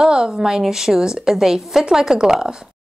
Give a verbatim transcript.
love my new shoes. They fit like a glove.